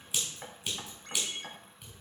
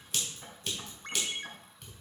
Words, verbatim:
(no speech)